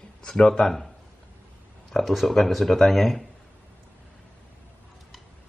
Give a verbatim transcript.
Sedotan. Kita tusukkan ke sedotannya.